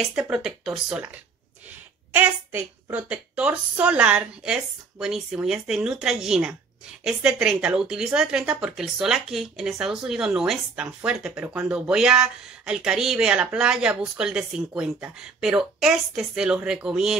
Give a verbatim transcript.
este protector solar. Este protector solar es buenísimo y es de Neutrogena. Es de treinta, lo utilizo de treinta porque el sol aquí en Estados Unidos no es tan fuerte, pero cuando voy a, al Caribe, a la playa, busco el de cincuenta. Pero este se los recomiendo.